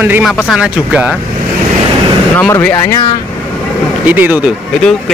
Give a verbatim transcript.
menerima pesanan juga. Nomor W A-nya itu itu tuh, itu